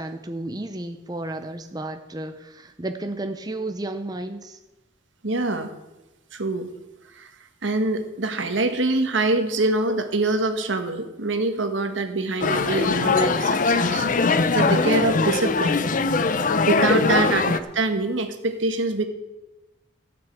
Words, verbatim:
and too easy for others, but uh, that can confuse young minds. Yeah, true. And the highlight reel hides, you know, the years of struggle. Many forgot that behind every success, there's a decade of discipline. Without that understanding, expectations become